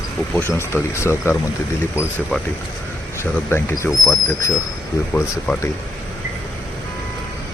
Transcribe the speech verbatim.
उपोषणस्थळी सहकार मंत्री दिलीप वळसे पाटील, शरद बँकेचे उपाध्यक्ष विवेक वळसे पाटील,